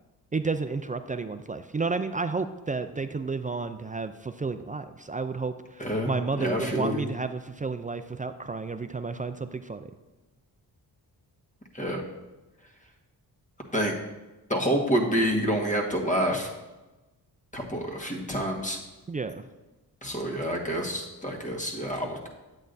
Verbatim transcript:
it doesn't interrupt anyone's life. You know what I mean? I hope that they can live on to have fulfilling lives. I would hope yeah, my mother yeah, would sure. want me to have a fulfilling life without crying every time I find something funny. Yeah. I think the hope would be you'd only have to laugh a couple, a few times. Yeah. So yeah, I guess, I guess, yeah, I would